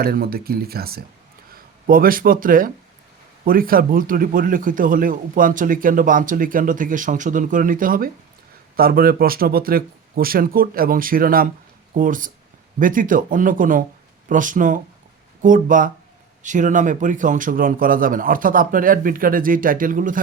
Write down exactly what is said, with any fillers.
এর মধ্যে কি লেখা আছে। প্রবেশপত্রে পরীক্ষার ভুল ত্রুটি পরিলক্ষিত হলে উপ আঞ্চলিক কেন্দ্র বা আঞ্চলিক কেন্দ্র থেকে সংশোধন করে নিতে হবে। তারপরে প্রশ্নপত্রে কোশ্চেন কোড এবং শিরোনাম কোর্স ব্যতীত অন্য কোনো প্রশ্ন কোড বা শিরোনামে পরীক্ষা অংশগ্রহণ করা যাবে না। অর্থাৎ আপনার অ্যাডমিট কার্ডে যেই টাইটেলগুলো থাকে